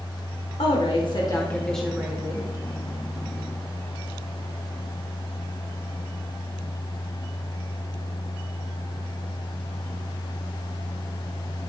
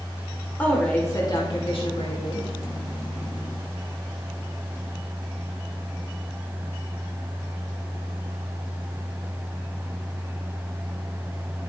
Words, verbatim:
All right, said Doctor Fisher bravely.